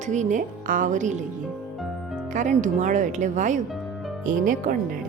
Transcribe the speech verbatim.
પૃથ્વીને આવરી લઈએ, કારણ ધુમાડો એટલે વાયુ, એને કોણ નડે.